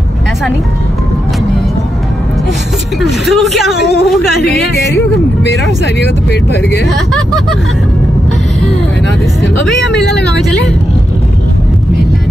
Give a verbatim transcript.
ऐसा नहीं तू क्या हो कर रही है? कह रही हूँ कि मेरा और सानिया का तो पेट भर गया। अबे यहाँ मेला लगा हुआ, चले